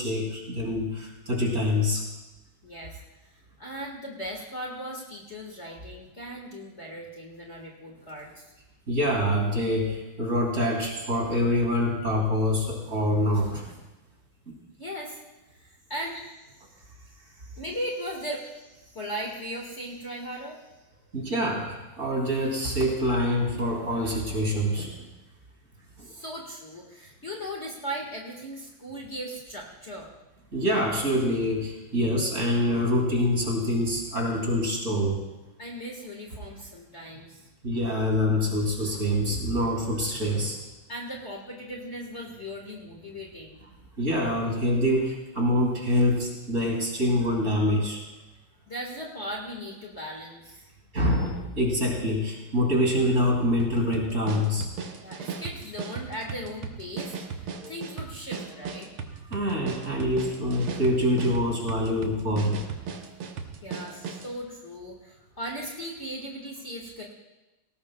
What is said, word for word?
checked them thirty times. Yes. And the best part was teachers writing can do better things than our report cards. Yeah, they wrote that for everyone, toppers or not. Yes. And maybe it was their polite way of saying try harder. Yeah, or just safe line for all situations. So true. You know, despite everything, school gave structure. Yeah, absolutely. Yes, and routine, some things adulthood stole. I miss uniforms sometimes. Yeah, that's also same. No outfit stress. And the competitiveness was weirdly motivating. Yeah, healthy amount helps, the extreme one damage. That's the part we need to balance. Exactly. Motivation without mental breakdowns. Yeah, if kids learned at their own pace, things would shift, right? And, and if uh, creativity was valued for. Yeah, so true. Honestly, creativity saves